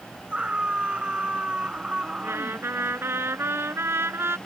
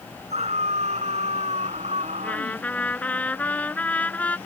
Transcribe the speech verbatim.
(no speech)